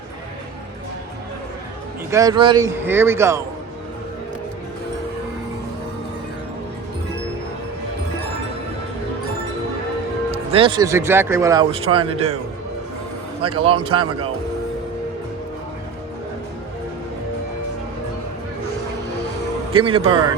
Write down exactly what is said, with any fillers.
You guys ready? Here we go. This is exactly what I was trying to do, like a long time ago. Give me the bird.